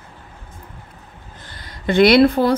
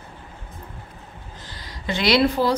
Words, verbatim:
Rain falls